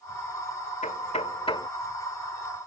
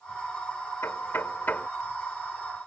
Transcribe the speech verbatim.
(no speech)